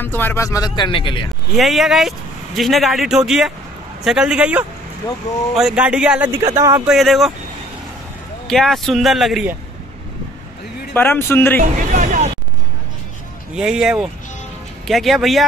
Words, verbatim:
हम तुम्हारे पास मदद करने के लिए। यही है गाइस जिसने गाड़ी ठोकी है, शक्ल दिखाइयो और गाड़ी की हालत दिखाता हूँ आपको। ये देखो क्या सुंदर लग रही है, परम सुंदरी। यही है वो। क्या किया भैया?